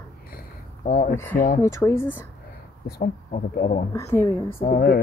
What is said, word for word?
Oh, it's, uh, any tweezers? This one or the other one? There we go. So oh, there